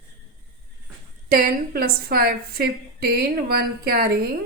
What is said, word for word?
ten plus five, fifteen, one carrying